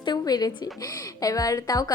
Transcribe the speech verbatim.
তেও পেরেছি এবার তাও